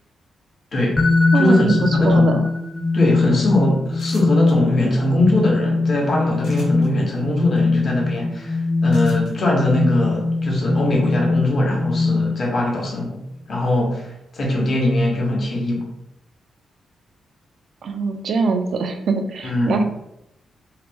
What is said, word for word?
对，就是很适合那种，错了。对，很适合适合那种远程工作的人，在巴厘岛那边有很多远程工作的人就在那边，呃，赚着那个就是欧美国家的工作，然后是在巴厘岛生活，然后在酒店里面就很惬意嘛。哦，这样子，嗯。那